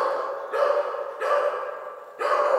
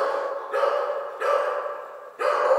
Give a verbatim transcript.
(no speech)